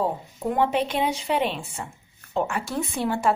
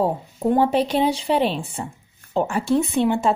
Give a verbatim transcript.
Ó, com uma pequena diferença. Ó, aqui em cima tá